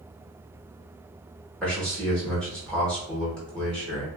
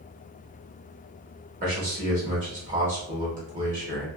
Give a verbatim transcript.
I shall see as much as possible of the glacier